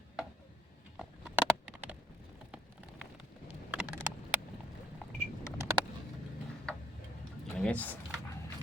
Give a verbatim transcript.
Yan guys.